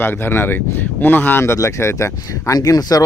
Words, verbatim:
भाग धरणार आहे म्हणून हा अंदाज लक्षात येतो. आणखीन सर्व